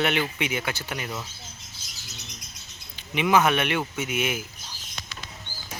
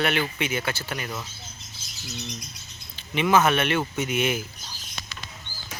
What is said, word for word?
ಹಲ್ಲಲ್ಲಿ ಉಪ್ಪಿದೆಯಾ? ಖಚಿತನೇ ಇದು. ನಿಮ್ಮ ಹಲ್ಲಲ್ಲಿ ಉಪ್ಪಿದೆಯೇ?